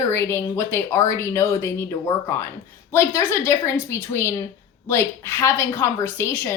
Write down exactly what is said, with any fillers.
reiterating what they already know they need to work on. Like, there's a difference between, like, having conversations